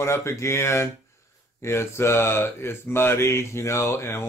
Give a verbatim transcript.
up again. It's uh, it's muddy, you know, and